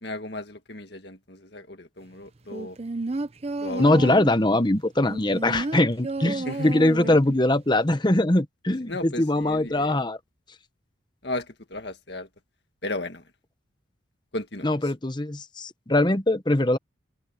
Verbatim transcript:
me hago más de lo que me hice allá, entonces ahorita uno lo, lo, lo... No, yo la verdad no, a mí me importa una mierda. Yo quiero disfrutar un poquito de la plata. No, estoy pues, mamá sí, de trabajar. No, es que tú trabajaste harto. Pero bueno, bueno. Continuamos. No, pero entonces, realmente prefiero la...